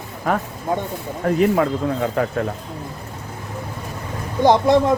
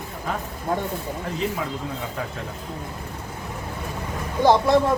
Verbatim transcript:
ಹಾಂ ಮಾಡಬೇಕು ಅಂತ ಅದು ಏನು ಮಾಡಬೇಕು ನಂಗೆ ಅರ್ಥ ಆಗ್ತಾ ಇಲ್ಲ. ಅಪ್ಲೈ ಮಾಡಿ